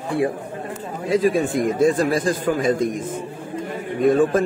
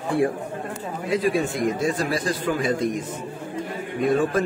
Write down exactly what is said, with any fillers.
Here, as you can see, there is a message from Health Ease. We will open